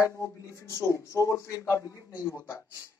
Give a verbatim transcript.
No belief in soul, soul पे इनका belief नहीं होता है।